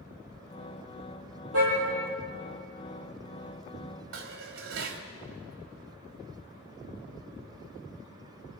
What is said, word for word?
(no speech)